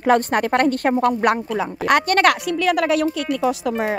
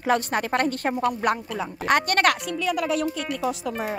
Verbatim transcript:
clouds natin para hindi siya mukhang blanco lang. At yan na nga, simple lang talaga yung cake ni customer.